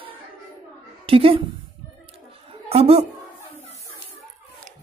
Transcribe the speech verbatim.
ठीक है। अब